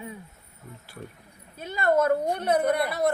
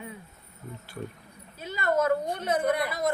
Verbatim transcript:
இல்ல ஒரு ஊர்ல இருக்கிறானா